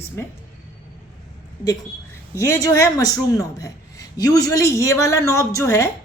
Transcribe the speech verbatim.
इसमें देखो ये जो है मशरूम नॉब है। यूजुअली ये वाला नॉब जो है